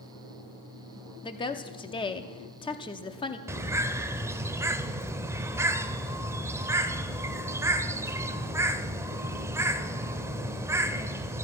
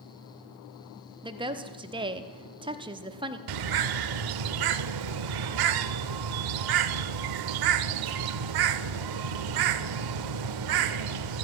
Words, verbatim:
The ghost of today touches the funny...